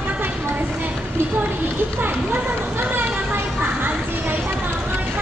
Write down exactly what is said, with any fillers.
中にもですね、一人一体皆さんの名前が入ったハンチがいたと思います。